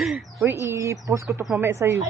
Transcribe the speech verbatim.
Uy, i-post ko to mamaya sa YouTube.